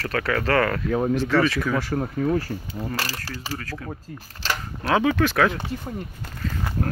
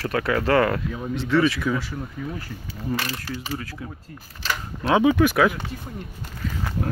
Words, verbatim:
Такая, да, я в с дырочками. машинах не очень. Ну, еще и с дырочками. Надо будет поискать. Тиффани.